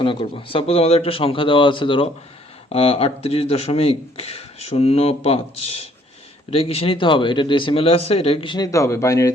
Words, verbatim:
করব। সাপোজ আমাদের একটা সংখ্যা দেওয়া আছে, ধরো আটত্রিশ দশমিক শূন্য পাঁচ, এটা কিসে নিতে হবে? এটা ডেসিমেলে আছে, এটা কিসে নিতে হবে? বাইনারি